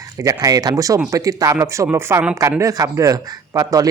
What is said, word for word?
อยากให้ท่านผู้ชมไปติดตามรับชมรับฟังน้ำกันเด้อครับเด้อว่าตัว